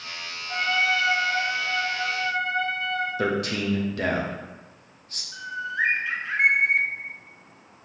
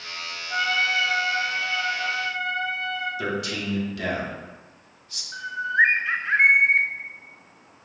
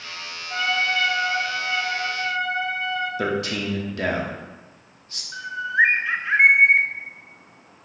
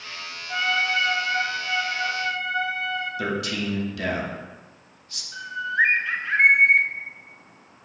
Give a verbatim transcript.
thirteen down.